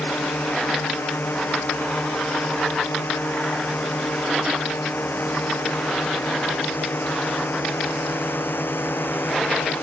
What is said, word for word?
(no speech)